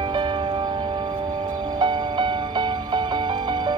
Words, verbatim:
(no speech)